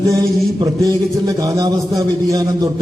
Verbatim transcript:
ഈ പ്രത്യേകിച്ചുള്ള കാലാവസ്ഥാ വ്യതിയാനം തൊട്ട്